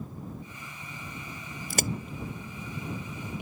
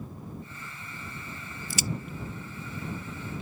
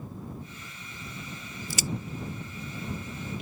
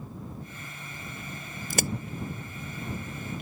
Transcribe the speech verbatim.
(no speech)